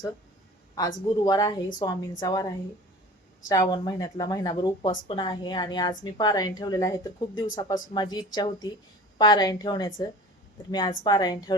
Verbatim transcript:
आज गुरुवार आहे, स्वामींचा वार आहे, श्रावण महिन्यातला महिनाभर उपवास पण आहे आणि आज मी पारायण ठेवलेलं आहे. तर खूप दिवसापासून माझी इच्छा होती पारायण ठेवण्याचं, तर मी आज पारायण ठेवलं.